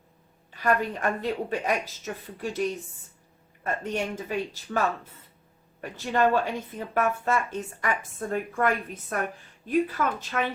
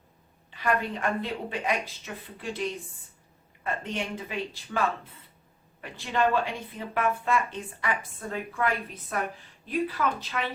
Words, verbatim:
having a little bit extra for goodies at the end of each month. But do you know what? Anything above that is absolute gravy. So you can't change